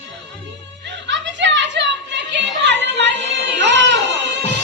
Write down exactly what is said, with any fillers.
আমি ছাড়া আপনাকে ভালোবাসি।